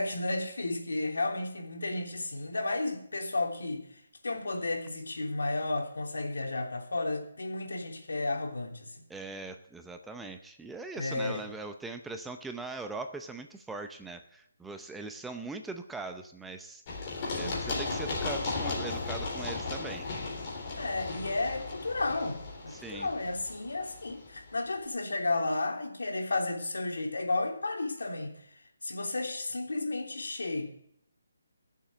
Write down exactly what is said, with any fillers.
Não é difícil, que realmente tem muita gente assim, ainda mais pessoal que, que tem um poder aquisitivo maior, que consegue viajar pra fora, tem muita gente que é arrogante, assim. É, exatamente. E é isso, né? É, Eu tenho a impressão que na Europa isso é muito forte, né? Você- eles são muito educados, mas é, você tem que ser educado com, educado com eles também. é, e é cultural. Sim, Cultural, é assim, é assim. Não adianta você chegar lá e querer fazer do seu jeito. É igual em Paris também. Se você simplesmente chega